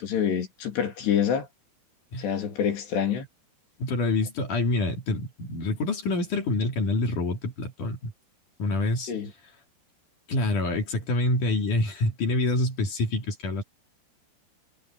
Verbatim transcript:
pues se ve súper tiesa, o sea, súper extraña. Pero he visto, ay, mira, te- ¿recuerdas que una vez te recomendé el canal de Robot de Platón? Una vez, Sí, claro, exactamente ahí, ahí tiene videos específicos que hablan.